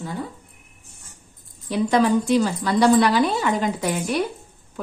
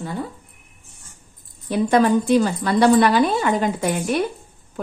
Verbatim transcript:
ఎంత మంచి మందం ఉన్నా కానీ అడుగంటుతాయండి.